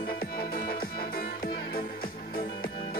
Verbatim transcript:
(no speech)